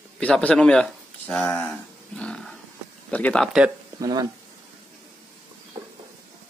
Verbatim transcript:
Bisa pesen Om ya? Bisa. Nah, biar kita update teman-teman.